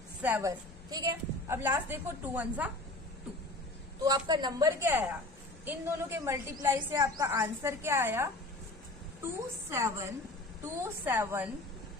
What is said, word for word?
Seven, ठीक है। अब लास्ट देखो टू वन सा टू, तो आपका नंबर क्या आया, इन दोनों के मल्टीप्लाई से आपका आंसर क्या आया, टू सेवन टू सेवन